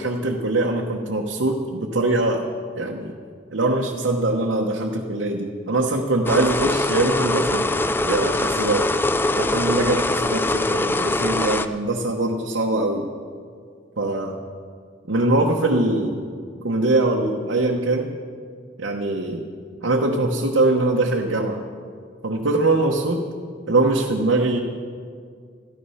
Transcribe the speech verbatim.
دخلت الكلية أنا كنت مبسوط بطريقة يعني اللي هو أنا مش مصدق إن أنا دخلت الكلية دي. أنا أصلا كنت عايز أخش يا إما حاسبات، الحمد لله جت حاسبات. هندسة برضه صعبة أوي. ف من المواقف الكوميدية ولا أيا كان، يعني أنا كنت مبسوط أوي إن أنا داخل الجامعة. فمن كتر ما أنا مبسوط اللي هو مش في دماغي